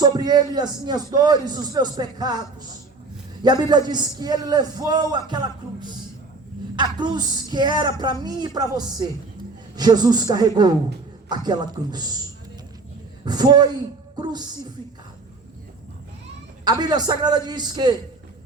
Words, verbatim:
sobre ele as minhas dores, os meus pecados. E a Bíblia diz que ele levou aquela cruz, a cruz que era para mim e para você. Jesus carregou aquela cruz, foi crucificado. A Bíblia Sagrada diz que